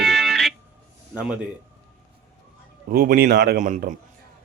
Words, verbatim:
நமது ரூபணி நாடக மன்றம்.